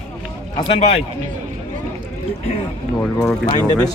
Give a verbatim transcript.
হাসান ভাই দশ বারো কেজি হবে।